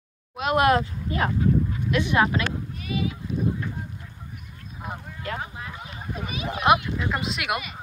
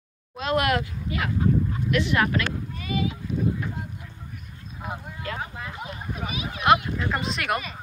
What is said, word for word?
Well, uh, yeah, this is happening. Yeah. Oh, here comes a seagull.